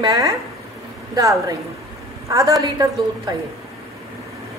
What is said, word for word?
मैं डाल रही हूँ। आधा लीटर दूध था ये।